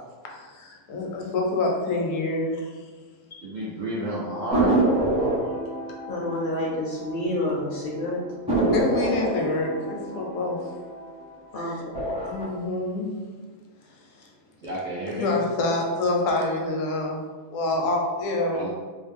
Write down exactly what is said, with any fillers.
I spoke about ten years. You be breathing hard. I don't want to like this weed or a cigarette. It's weed and cigarettes. It's smoke both. Um, mm-hmm. Y'all can hear me? You know, so, so probably, uh, well, yeah.